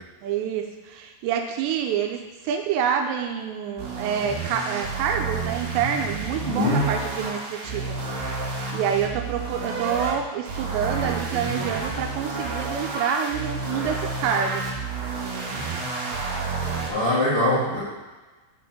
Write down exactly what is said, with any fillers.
É isso. E aqui eles sempre abrem é, ca cargos, né, internos muito bons na parte administrativa. E aí eu tô, procur eu tô estudando ali, planejando para conseguir entrar em um desses cargos. Ah, legal.